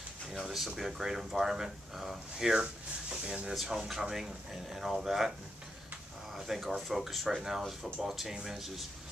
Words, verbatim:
you know, this will be a great environment uh, here, being this homecoming and, and all that. And, uh, I think our focus right now as a football team is, is